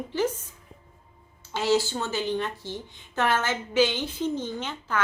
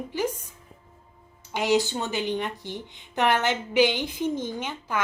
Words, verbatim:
simples. É este modelinho aqui. Então, ela é bem fininha, tá?